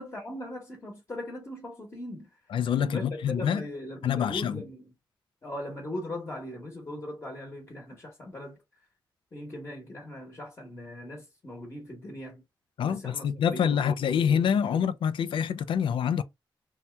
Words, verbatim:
انت عامله نفسك مبسوطه لكن انتوا مش مبسوطين. عايز اقول لك والمشهد المشهد ده لما ده لما انا داوود بعشقه. لما اه لما داوود رد عليه، لما يوسف داوود رد عليه قال له يمكن احنا مش احسن بلد، ويمكن يمكن احنا مش احسن ناس موجودين في الدنيا، اه بس احنا بس الدفى مصلوبين اللي ونقف هتلاقيه هنا عمرك ما هتلاقيه في اي حته تانية. هو عنده